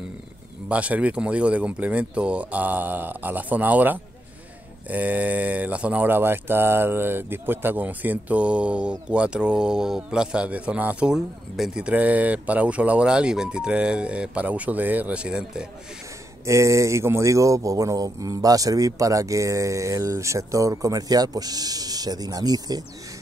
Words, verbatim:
Va a servir, como digo, de complemento a, a la zona hora. Eh, la zona hora va a estar dispuesta con ciento cuatro plazas de zona azul, veintitrés para uso laboral y veintitrés eh, para uso de residentes. Eh, y como digo, pues bueno, va a servir para que el sector comercial pues se dinamice